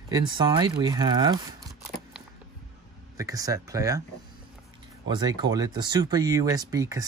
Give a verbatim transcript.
Inside we have the cassette player, or as they call it, the Super U S B cassette.